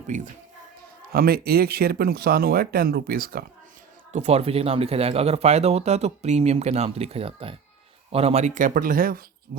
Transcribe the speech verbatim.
Rupees, हमें एक share पे नुकसान हुआ है टेन रुपीज़ का, तो फॉरफिचर का नाम लिखा जाएगा। अगर फ़ायदा होता है तो प्रीमियम के नाम से लिखा जाता है। और हमारी कैपिटल है